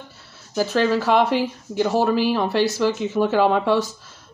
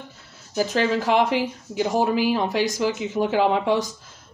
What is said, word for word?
That's Raven Coffee. Get a hold of me on Facebook. You can look at all my posts.